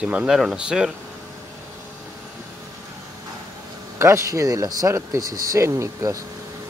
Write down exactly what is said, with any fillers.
te mandaron a hacer. Calle de las Artes Escénicas.